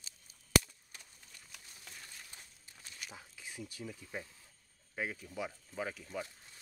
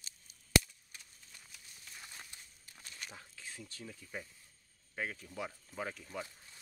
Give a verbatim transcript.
Tá sentindo aqui, pega. Pega aqui, bora, bora aqui, bora.